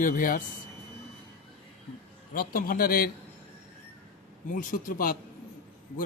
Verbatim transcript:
প্রিয় ভিউয়ার্স, রত্ন ভাণ্ডারের মূল সূত্রপাত